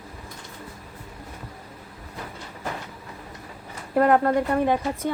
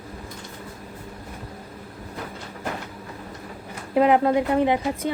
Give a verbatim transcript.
এবার আপনাদেরকে আমি দেখাচ্ছি